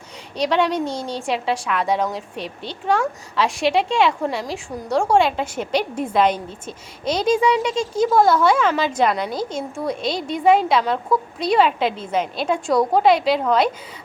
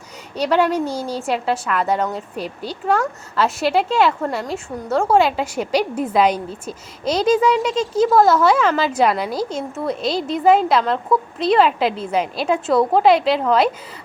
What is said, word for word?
এবার আমি নিয়ে নিয়েছি একটা সাদা রঙের ফেব্রিক রং, আর সেটাকে এখন আমি সুন্দর করে একটা শেপের ডিজাইন দিচ্ছি। এই ডিজাইনটাকে কি বলা হয় আমার জানা নেই, কিন্তু এই ডিজাইনটা আমার খুব প্রিয় একটা ডিজাইন। এটা চৌকো টাইপের হয়,